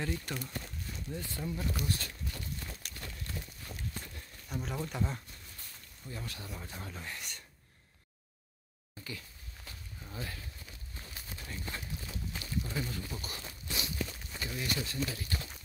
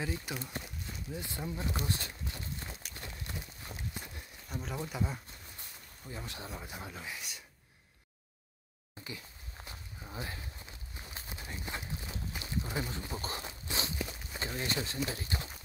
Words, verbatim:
Rito de San Marcos. Damos la vuelta, va. Hoy vamos a dar la vuelta, más lo que es. Aquí. A ver. Venga. Corremos un poco. Que hoy es el senderito.